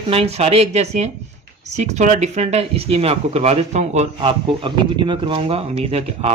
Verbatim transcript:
Nine सारे एक जैसे हैं, सिक्स थोड़ा डिफरेंट है, इसलिए मैं आपको करवा देता हूँ और आपको अगली वीडियो में करवाऊँगा। उम्मीद है कि आप